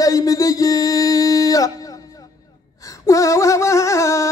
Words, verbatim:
يمدي